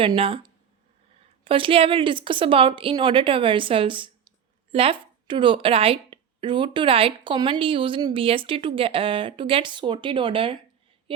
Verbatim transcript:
करना. Firstly, I will discuss about in-order traversals. Left to ro- right, root to right, commonly used in B S T to get uh, to get sorted order.